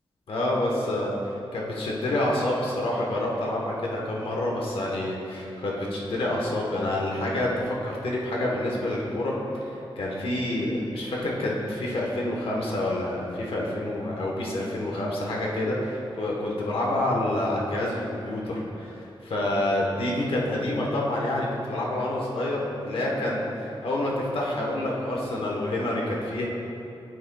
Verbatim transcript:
اه بس آه، كانت بتشدلي اعصابي الصراحه، جربت العبها كده كام مره بس يعني كانت بتشدلي اعصابي. انا الحاجه انت فكرتني بحاجه بالنسبه للكوره. كان في، مش فاكر كانت في في ألفين وخمسة ولا في في ألفين و- او بيس ألفين وخمسة حاجه كده. ك- كنت بلعبها على على الجهاز الكمبيوتر. فدي دي كانت قديمه طبعا، يعني كنت بلعبها وانا صغير، اللي هي كان اول ما تفتحها يقول لك ارسنال وهنري كانت فيها.